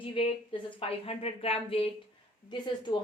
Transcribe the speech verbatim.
weight, this is five hundred gram weight, this is two